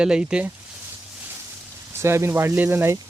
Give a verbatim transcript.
इथे सोयाबीन वाढलेलं नाही.